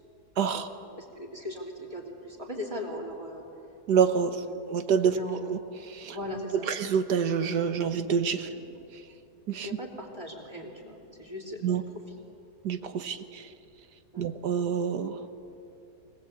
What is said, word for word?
Oh! Parce que ce que j'ai envie de garder plus en fait, c'est ça leur leur, heu Leur, heu, méthode de leur fonctionnement, voilà, c'est de ça. prise d'otage, je j'ai envie de dire. Il y a pas de partage réel, tu vois? C'est juste, heu, du Non, profit. du profit. Ouais. Donc heu